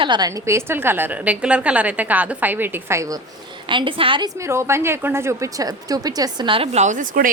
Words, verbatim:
Colour అండి, pastel colour, regular colour అయితే కాదు. Five eighty five and saris మీరు ఓపెన్ చేయకుండా చూపించ చూపించేస్తున్నారు. బ్లౌజెస్ కూడా